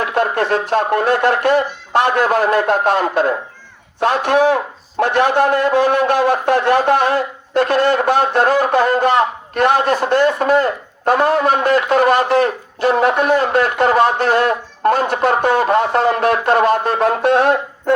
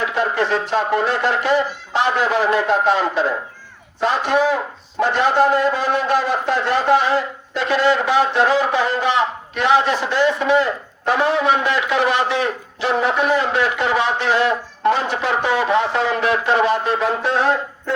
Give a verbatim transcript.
करके शिक्षा को लेकर के आगे बढ़ने का काम करें। साथियों, मैं ज्यादा नहीं बोलूंगा, वक्त ज्यादा है, लेकिन एक बात जरूर कहूंगा कि आज इस देश में तमाम अम्बेडकरवादी जो नकली अम्बेडकरवादी है, मंच पर तो भाषण अम्बेडकरवादी बनते हैं।